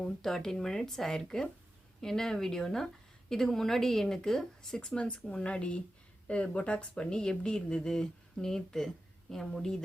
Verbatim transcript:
Thirteen minutes ஆயிருக்கு. என்ன வீடியோனா, இதுக்கு முன்னாடி எனக்கு சிக்ஸ் மந்த்ஸ்க்கு முன்னாடி பொட்டாக்ஸ் பண்ணி எப்படி இருந்தது நேற்று என் முடி